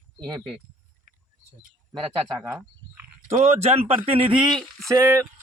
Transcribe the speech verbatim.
यहीं पे, मेरा चाचा का। तो जनप्रतिनिधि से